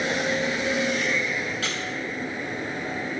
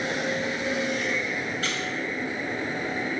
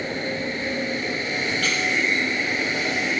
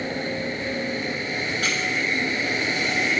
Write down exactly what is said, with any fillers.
(no speech)